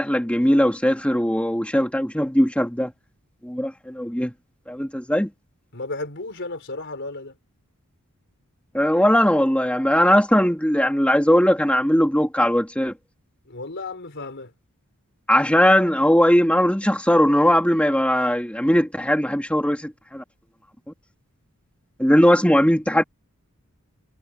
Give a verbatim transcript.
الرحلة الجميلة وسافر و- وشاف وشاف دي وشاف ده وراح هنا وجه. فاهم انت ازاي؟ ما بحبوش انا بصراحه الولد ده. أه، ولا انا والله يعني انا اصلا يعني اللي عايز اقول لك انا عامل له بلوك على الواتساب. والله يا عم فاهمان. عشان هو ايه، ما انا ما رضيتش اخسره ان هو قبل ما يبقى امين اتحاد ما بحبش هو رئيس الاتحاد عشان ما نعمرش، لانه اسمه امين اتحاد.